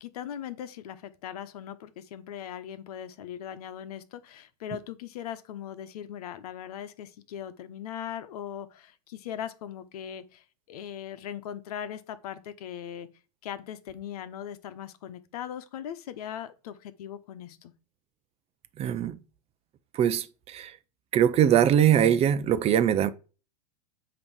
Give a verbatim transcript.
quitando en mente si le afectarás o no, porque siempre alguien puede salir dañado en esto, pero tú quisieras como decir: "Mira, la verdad es que sí quiero terminar", o quisieras como que, eh, reencontrar esta parte que que antes tenía, ¿no? De estar más conectados, ¿cuál sería tu objetivo con esto? Em, pues, creo que darle a ella lo que ella me da.